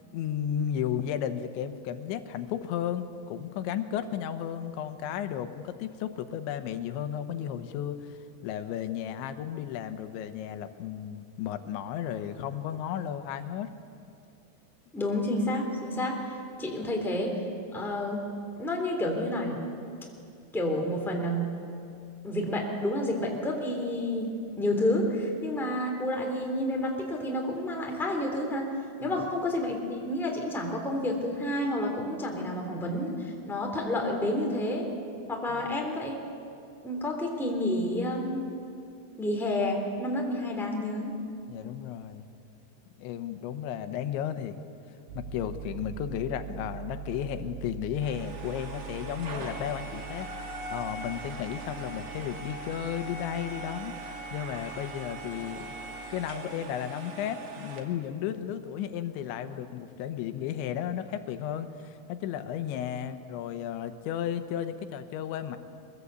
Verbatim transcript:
nhiều gia đình cảm, cảm giác hạnh phúc hơn, cũng có gắn kết với nhau hơn, con cái đồ cũng có tiếp xúc được với ba mẹ nhiều hơn, không có như hồi xưa là về nhà ai cũng đi làm rồi về nhà là mệt mỏi rồi không có ngó lơ ai hết. Đúng, chính xác, chính xác. Chị cũng thấy thế. Ờ, nó như kiểu như này, kiểu một phần là dịch bệnh, đúng là dịch bệnh cướp đi nhiều thứ, nhưng mà bù lại thì nhìn về mặt tích cực thì nó cũng mang lại khá là nhiều thứ mà. Nếu mà không có dịch bệnh thì nghĩ là chị cũng chẳng có công việc thứ hai, hoặc là cũng chẳng thể nào mà phỏng vấn nó thuận lợi đến như thế. Hoặc là em vậy, có cái kỳ nghỉ nghỉ hè năm lớp mười hai đáng nhớ. Dạ đúng rồi, em đúng là đáng nhớ thiệt. Mặc dù chuyện mình cứ nghĩ rằng à, nó kỷ hẹn kỳ nghỉ hè của em nó sẽ giống như là ba bạn chị khác, ờ, mình sẽ nghỉ xong rồi mình sẽ được đi chơi, đi đây, đi đó. Nhưng mà bây giờ thì cái năm của em lại là năm khác. Những những đứa lứa tuổi như em thì lại được một trải nghiệm nghỉ hè đó nó khác biệt hơn. Đó chính là ở nhà rồi uh, chơi chơi những cái trò chơi qua mặt